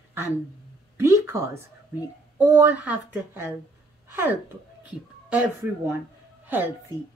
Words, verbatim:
And because we all have to help, help keep everyone healthy